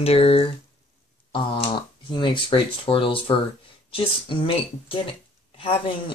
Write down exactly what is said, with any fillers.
Uh, he makes great tutorials for just make getting having